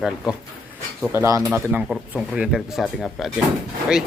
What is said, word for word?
Velco. So kailangan na natin ng kuryente dito sa ating project. Okay.